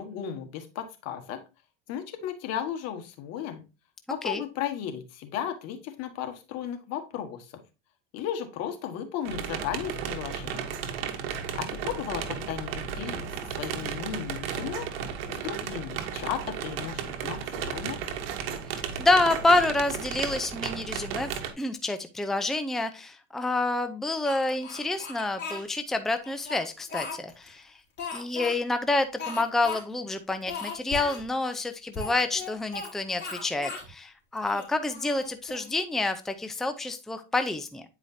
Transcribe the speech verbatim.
по-другому, без подсказок, значит материал уже усвоен. Попробуй Окей. проверить себя, ответив на пару встроенных вопросов. Или же просто выполнить задание в приложении. А ты пробовала когда-нибудь делиться своими мини-мыслями с другими в чатах или, может быть, на форумах? Да, пару раз делилась мини-резюме в, в чате приложения. А, было интересно получить обратную связь, кстати. И иногда это помогало глубже понять материал, но все-таки бывает, что никто не отвечает. А как сделать обсуждение в таких сообществах полезнее?